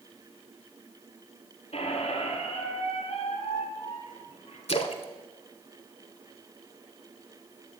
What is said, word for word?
(no speech)